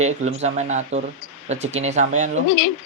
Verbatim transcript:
gelem sampean ngatur rezekine sampean lho.